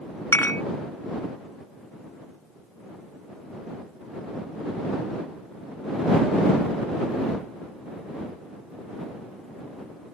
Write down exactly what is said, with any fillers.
(no speech)